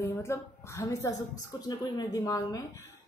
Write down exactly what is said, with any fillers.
मतलब हमेशा कुछ ना कुछ मेरे दिमाग में